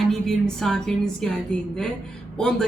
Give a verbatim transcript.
bir misafiriniz geldiğinde on